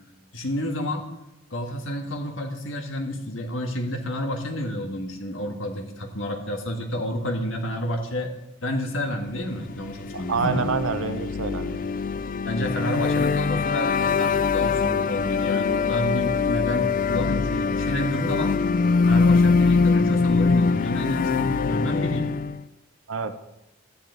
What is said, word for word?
Düşündüğün zaman Galatasaray'ın kadro kalitesi gerçekten üst düzey. Aynı şekilde Fenerbahçe'nin de öyle olduğunu düşünüyorum. Avrupa'daki takımlara kıyasla özellikle Avrupa Ligi'nde Fenerbahçe Rangers'e elendi değil mi? Yanlış hatırlamıyorsam. Aynen aynen Rangers'e elendi. Bence Fenerbahçe'nin kadrosu Rangers'den çok daha üstün olduğunu yani. Ben neden bulamıyorum çünkü şöyle bir durumda var. Fenerbahçe'nin ligde Rangers'e Mourinho. Yani ben bileyim. Evet.